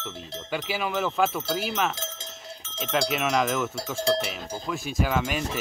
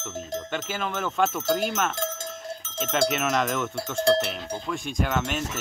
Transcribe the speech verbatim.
questo video, perché non ve l'ho fatto prima e perché non avevo tutto sto tempo. Poi sinceramente